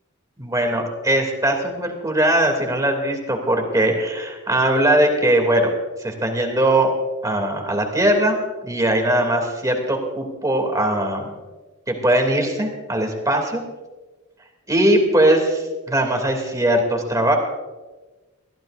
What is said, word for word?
Bueno, está súper curada si no la has visto, porque habla de que, bueno, se están yendo a, a la Tierra y hay nada más cierto cupo ah, que pueden irse al espacio y pues nada más hay ciertos trabajos.